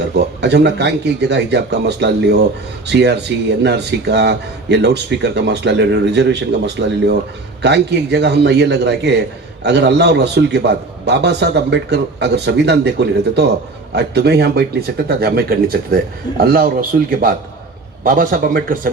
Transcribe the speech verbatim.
आज हम कांग की जगह हिजाब का मसला ले लियो, सीआरसी एनआरसी का, ये लाउड स्पीकर का मसला ले लियो, रिजर्वेशन का मसला ले लियो। कांग की एक जगह हमने ये लग रहा है कि अगर अल्लाह और रसूल के बाद बाबा साहब अम्बेडकर अगर संविधान देखो नहीं रहते तो आज तुम्हें यहाँ बैठ नहीं सकते थे, आज हमें कर नहीं सकते थे। अल्लाह और रसूल के बाद बाबा साहब अम्बेडकर